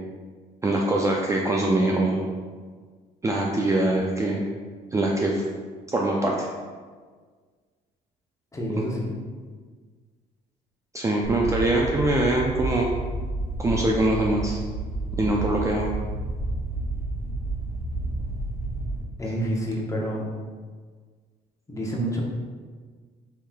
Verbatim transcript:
en las cosas que consumís o las actividades que, en las que formas parte. Sí, eso sí. Sí, me gustaría que me vean como, como soy con los demás y no por lo que hago. Es difícil, pero dice mucho.